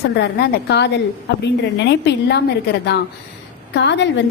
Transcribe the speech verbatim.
சொல்றாருன்னா அந்த காதல் அப்படின்ற நினைப்பு இல்லாம இருக்கிறதா. காதல் வந்து